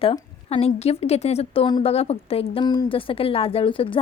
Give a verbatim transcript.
वाटतं. आणि गिफ्ट घेतानाचं तोंड बघा फक्त, एकदम जसं काही लाजाळूचं